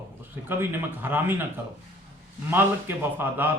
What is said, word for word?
उससे कभी नमक हरामी ना करो। मालिक के वफादार